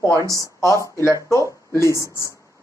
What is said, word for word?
points of electrolysis.